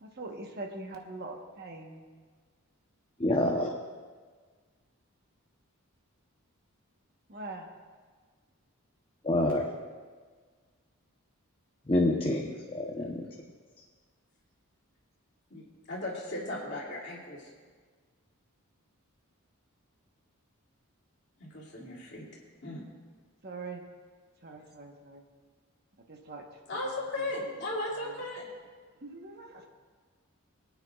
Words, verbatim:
I thought you said you had a lot of pain. Yeah. Where? Where? Many things. Many things. I thought you said something about your ankles. Ankles and your feet. Mm. Sorry. Sorry, sorry, sorry. I just like to... Oh, it's okay. No, it's okay.